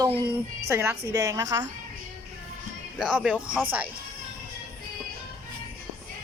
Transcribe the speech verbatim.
ตรงสัญลักษณ์สีแดงนะคะแล้วเอาเบลต์เข้าใส่